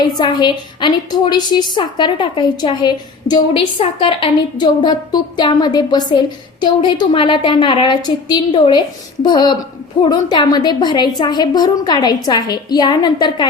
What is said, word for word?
आहे आणि थोडीशी साखर टाकायची आहे। जेवढी साखर आणि जेवढं तूप त्यामध्ये बसेल तेवढे तुम्हाला त्या नारळाचे तीन डोळे फोडून त्यामध्ये भरायचं आहे, भरून काढायचं आहे। यानंतर काय